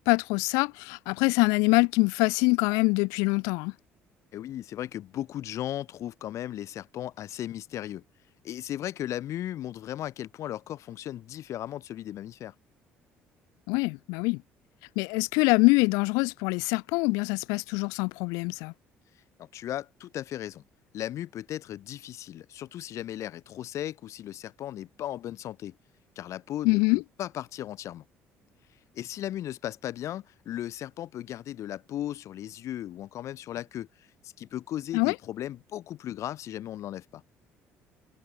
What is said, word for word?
Pas trop ça. Après, c'est un animal qui me fascine quand même depuis longtemps, hein. Et oui, c'est vrai que beaucoup de gens trouvent quand même les serpents assez mystérieux. Et c'est vrai que la mue montre vraiment à quel point leur corps fonctionne différemment de celui des mammifères. Oui, bah oui. Mais est-ce que la mue est dangereuse pour les serpents ou bien ça se passe toujours sans problème, ça? Alors, tu as tout à fait raison. La mue peut être difficile, surtout si jamais l'air est trop sec ou si le serpent n'est pas en bonne santé, car la peau ne peut Mhm. pas partir entièrement. Et si la mue ne se passe pas bien, le serpent peut garder de la peau sur les yeux ou encore même sur la queue, ce qui peut causer Ah des ouais? problèmes beaucoup plus graves si jamais on ne l'enlève pas.